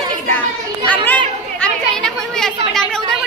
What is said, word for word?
আমরা আমি জানি না কই হই আছে বাট আমরা উদয়পুর